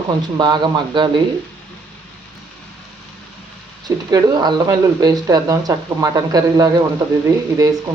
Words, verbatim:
కొంచెం బాగా మగ్గాలి. చిటికెడు అల్లం వెల్లుల్లి పేస్ట్ వేద్దాం. చక్కగా మటన్ కర్రీ లాగే ఉంటుంది ఇది ఇది వేసుకుంటే